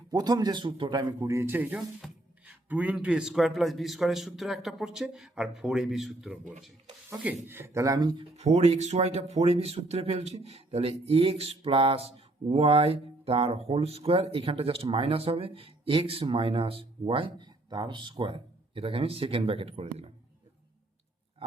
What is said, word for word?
প্রথম যে সূত্রটা আমি করিয়েছি এই জন্য টু ইন্টু এ স্কোয়ার প্লাস বি স্কোয়ারের সূত্র একটা পড়ছে আর ফোর এ বি সূত্র পড়ছে। ওকে, তাহলে আমি four x ওয়াইটা four A B সূত্রে ফেলছি, তাহলে এক্স প্লাস ওয়াই তার হোল স্কোয়ার, এখানটা জাস্ট মাইনাস হবে, এক্স মাইনাস ওয়াই তার স্কোয়ার, এটাকে আমি সেকেন্ড ব্র্যাকেট করে দিলাম।